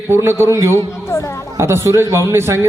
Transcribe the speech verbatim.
पूर्ण करून घेऊ. आता सुरेश भाऊंनी सांगितलं